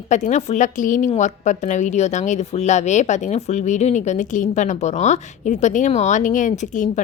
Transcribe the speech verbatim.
பார்த்திங்கன்னா ஃபுல்லாக cleaning work பற்றின வீடியோ தாங்க இது ஃபுல்லாகவே பார்த்திங்கன்னா ஃபுல் வீடியோ இன்றைக்கி வந்து க்ளீன் பண்ண போகிறோம். இதுக்கு பார்த்திங்கன்னா மார்னிங்கே எழுந்துச்சி க்ளீன் பண்ண